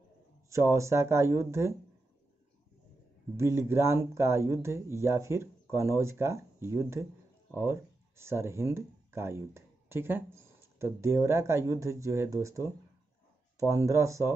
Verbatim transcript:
चौसा का युद्ध, बिलग्राम का युद्ध या फिर कनौज का युद्ध और सरहिंद का युद्ध। ठीक है, तो देवरा का युद्ध जो है दोस्तों पंद्रह सौ